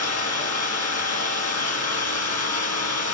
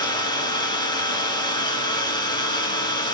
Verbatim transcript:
(no speech)